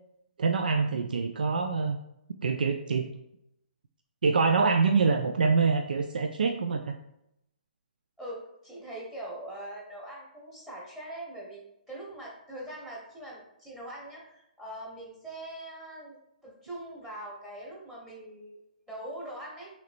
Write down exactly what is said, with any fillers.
Thế nấu ăn thì chị có ờ, kiểu kiểu chị chị coi nấu ăn giống như là một đam mê hả, kiểu xả stress của mình hả? Ừ, chị thấy kiểu ờ, nấu ăn cũng xả stress đấy, bởi vì cái lúc mà thời gian mà khi mà chị nấu ăn nhá, ờ, mình sẽ ờ, tập trung vào cái lúc mà mình nấu đồ ăn ấy.